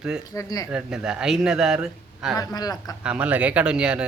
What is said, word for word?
ಎರಡನೇದ ಐದನೇದ ಆರು ಮಲ್ಲಕ್ಕ ಹಾಂ ಮಲ್ಲಕ್ಕ ಎಕಡೆ ಒಂದು